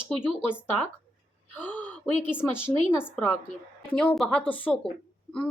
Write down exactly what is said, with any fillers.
ось так. Ой, який смачний насправді. В нього багато соку.